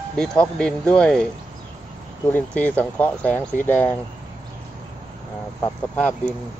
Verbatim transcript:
ดีท็อกดินด้วยจุลินทรีย์สังเคราะห์แสงสีแดงปรับสภาพดิน